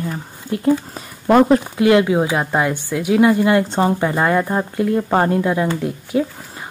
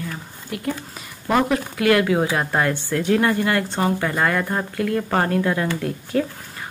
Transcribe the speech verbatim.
हैं, ठीक है। बहुत कुछ क्लियर भी हो जाता है इससे। जीना जीना एक सॉन्ग पहला आया था आपके लिए, पानी दा रंग देख के,